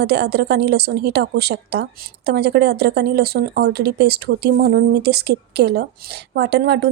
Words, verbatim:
मध्ये अद्रक आणि लसूणही टाकू शकता. तर माझ्याकडे अद्रक आणि लसूण ऑलरेडी पेस्ट होती म्हणून मी ते स्किप केलं. वाटण वाटून